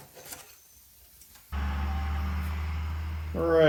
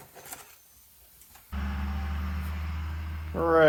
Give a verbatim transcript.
Right.